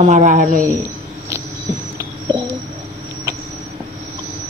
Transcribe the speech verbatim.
marah nih.